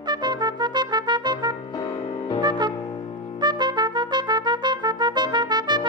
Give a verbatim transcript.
(no speech)